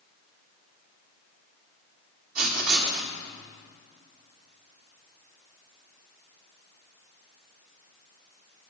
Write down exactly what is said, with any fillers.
(no speech)